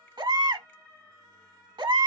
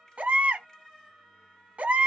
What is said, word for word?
(no speech)